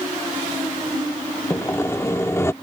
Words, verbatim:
(no speech)